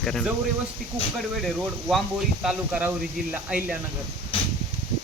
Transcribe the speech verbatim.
जवरे वस्ती कुक्कडवेढे रोड, वांबोरी तालुका राहुरी जिल्हा अहिल्यानगर.